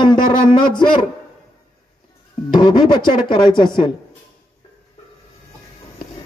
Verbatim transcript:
आमदारांना जर धोबीपछाड करायचं असेल